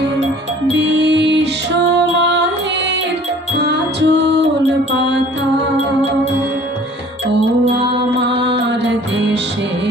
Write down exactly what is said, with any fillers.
বিশ্বমায়ের আঁচল পাতা ও আমার দেশে